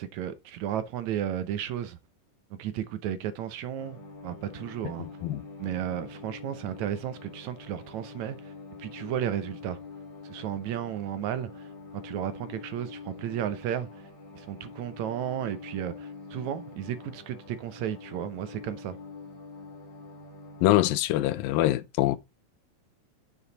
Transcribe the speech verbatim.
c'est que tu leur apprends des, euh, des choses. Donc ils t'écoutent avec attention, enfin pas toujours, hein. Mais euh, franchement c'est intéressant parce que tu sens que tu leur transmets et puis tu vois les résultats, que ce soit en bien ou en mal. Quand tu leur apprends quelque chose, tu prends plaisir à le faire, ils sont tout contents et puis euh, souvent ils écoutent ce que tu tes conseils, tu vois. Moi c'est comme ça. Non, non, c'est sûr. là, Ouais, bon,